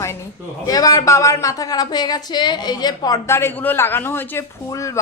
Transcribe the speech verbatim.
হয়নি। এবার বাবার মাথা খারাপ হয়ে গেছে, এই যে পর্দার এগুলো লাগানো হয়েছে ফুল